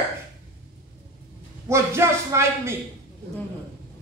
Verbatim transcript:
was just like me.